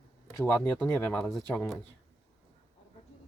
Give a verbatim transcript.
Czy ładnie to nie wiem, ale zaciągnąć.